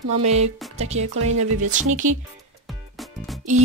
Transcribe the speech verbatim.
Mamy takie kolejne wywieczniki. I